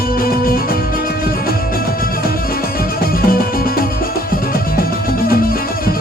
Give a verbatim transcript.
(no speech)